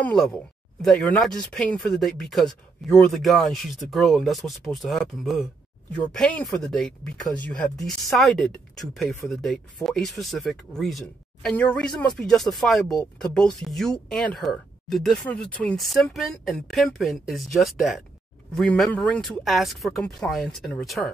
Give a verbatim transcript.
level that you're not just paying for the date because you're the guy and she's the girl and that's what's supposed to happen. Blah. You're paying for the date because you have decided to pay for the date for a specific reason. And your reason must be justifiable to both you and her. The difference between simping and pimping is just that. Remembering to ask for compliance in return.